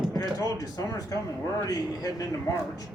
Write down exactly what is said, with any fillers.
Like I told you, summer's coming. We're already heading into March.